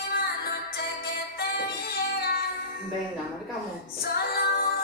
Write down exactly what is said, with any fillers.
Venga, marcamos.